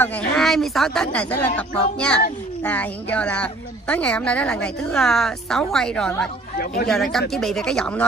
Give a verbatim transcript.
Ngày hai mươi sáu Tết này sẽ lên tập một nha. Là hiện giờ là tới ngày hôm nay đó là ngày thứ sáu quay rồi mà hiện giờ là Trâm chỉ bị về cái giọng thôi.